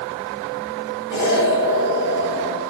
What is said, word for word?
(no speech)